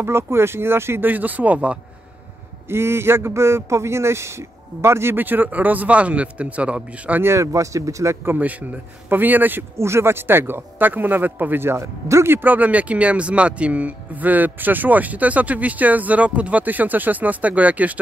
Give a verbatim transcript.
blokujesz i nie dasz jej dojść do słowa. I jakby powinieneś bardziej być rozważny w tym, co robisz, a nie właśnie być lekkomyślny. Powinieneś używać tego. Tak mu nawet powiedziałem. Drugi problem, jaki miałem z Matim w przeszłości, to jest oczywiście z roku dwa tysiące szesnastego, jak jeszcze